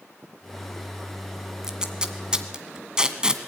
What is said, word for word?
(no speech)